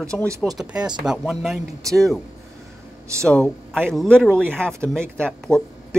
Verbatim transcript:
It's only supposed to pass about one ninety-two. So I literally have to make that port